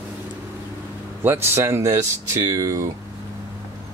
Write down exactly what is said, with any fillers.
Let's send this to